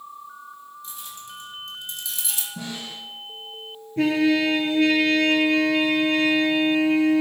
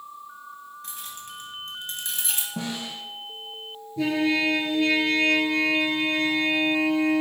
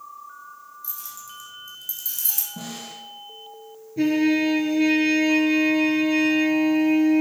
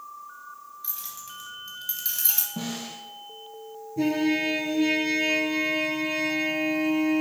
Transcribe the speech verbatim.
(no speech)